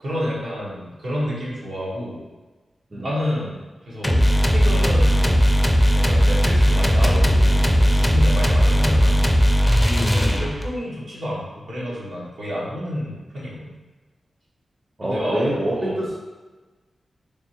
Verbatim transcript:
그런 약간 그런 느낌 좋아하고 음. 나는 그래서 최근은 어 넷플릭스 많이 나가고 시리즈를 많이 나가는 편이라 음. 그 평이 좋지도 않고 그래 가지고 난 거의 안 보는 편이거든. 어 아 내가 그래? 뭐 어떤 어 스